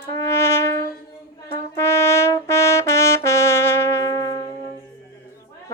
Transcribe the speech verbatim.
(no speech)